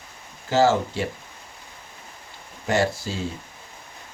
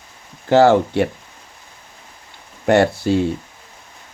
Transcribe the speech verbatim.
เก้าเจ็ดแปดสี่